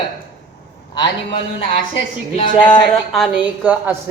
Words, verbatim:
आणि म्हणून अशा शिकला विचार अनेक असे